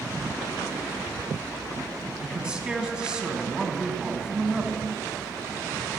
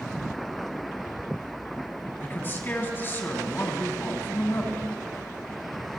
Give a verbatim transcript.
I could scarce discern one wigwam from another.